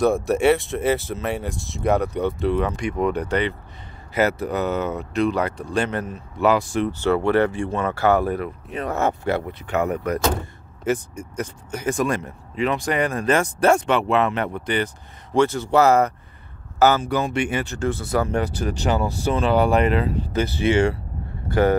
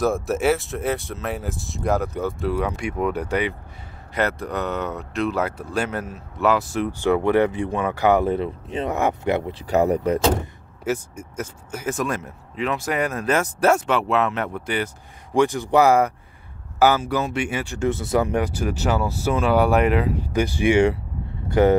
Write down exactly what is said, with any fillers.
the the extra extra maintenance that you got to go through. I'm people that they've had to uh, do like the lemon lawsuits or whatever you want to call it, or you know, I forgot what you call it, but it's it's it's a lemon. You know what I'm saying? And that's that's about where I'm at with this, which is why I'm gonna be introducing something else to the channel sooner or later this year, cause